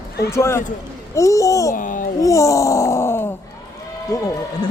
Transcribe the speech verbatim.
오 좋아요. 오 우와. 우와. 요거